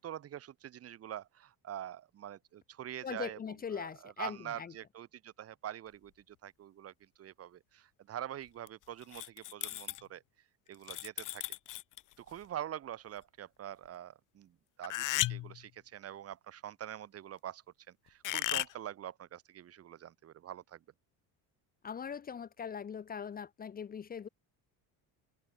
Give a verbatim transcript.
উত্তরাধিকার সূত্রে জিনিসগুলা আ মানে ছ ছড়িয়ে যায় এবং পর্যায়ক্রমে চলে আ আসে। একদম, রান্নার যে একদম। একটা ঐতিহ্য থাকে, পারিবারিক ঐতিহ্য থাকে ওইগুলা কিন্তু এভাবে ধারাবাহিকভাবে প্রজন্ম থেকে প্রজন্মান্তরে এগুলা যেতে থাকে। তো খুবই ভালো লাগলো আসলে আপনি আপনার আ উম দাদি থেকে এগুলো শিখেছেন এবং আপনার সন্তানের মধ্যে এগুলো পাস করছেন। খুবই চমৎকার লাগলো আপনার কাছ থেকে এই বিষয়গুলো জানতে পেরে। ভালো থাকবেন। আমারও চমৎকার লাগলো কারণ আপনাকে বিষয়গুলো